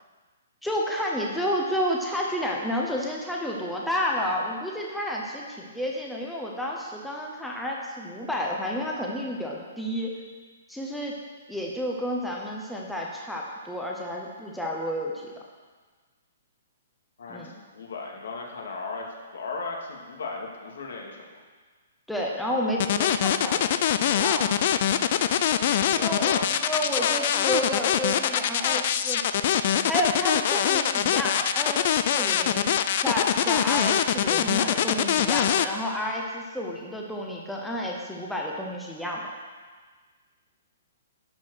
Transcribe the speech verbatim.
就看你最后最后差距两两者之间差距有多大了。我估计他俩其实挺接近的，因为我当时刚刚看 R X 五百的话，因为它可能利率比较低，其实也就跟咱们现在差不多，而且还是不加 royalty 的。R X 五百，你刚才看的 R X，R X 五百的不是那个什么。对，然后我没看看。因为我就是有点对那个 R X， 还有它的动力一样 ，R X 四五零在在 R X 四五零的动力一样，然后 R X 四五零的动力跟 N X 五百的动力是一样的。